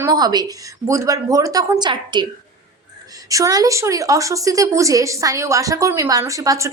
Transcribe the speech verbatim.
হবে বুধবার ভোর তখন চারটে। সোনালীর শরীর অস্বস্তিতে বুঝে স্থানীয় আশাকর্মী মানসী পাত্র